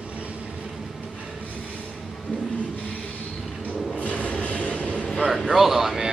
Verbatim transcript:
For a girl though, I mean.